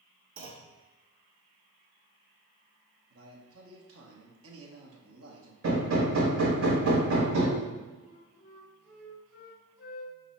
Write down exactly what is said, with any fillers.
And I have plenty of time, any amount of light.